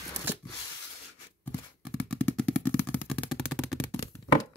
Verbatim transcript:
(no speech)